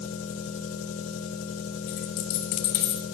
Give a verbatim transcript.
(no speech)